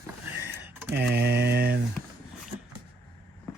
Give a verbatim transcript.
And